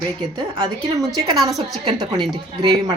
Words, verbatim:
ಬೇಕಿತ್ತು. ಅದಕ್ಕಿಂತ ಮುಂಚೆಗೆ ನಾನು ಸ್ವಲ್ಪ ಚಿಕನ್ ತೊಗೊಂಡಿನಿ ಗ್ರೇವಿ ಮಾಡಿ